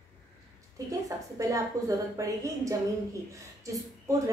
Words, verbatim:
ठीक है। सबसे पहले आपको जरूरत पड़ेगी जमीन की, जिसको